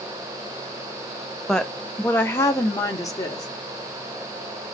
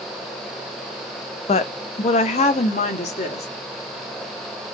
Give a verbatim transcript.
But what I have in mind is this: